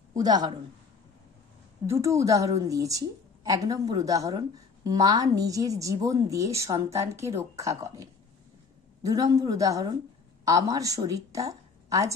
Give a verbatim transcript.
উদাহরণ, দুটো উদাহরণ দিয়েছি। এক নম্বর উদাহরণ, মা নিজের জীবন দিয়ে সন্তানকে রক্ষা করেন। দু নম্বর উদাহরণ, আমার শরীরটা আজ